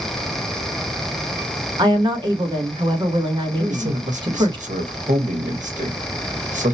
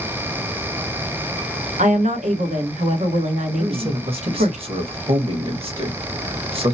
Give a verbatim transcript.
I am not able then, however willing I may be, to purchase. Sort of homing instinct.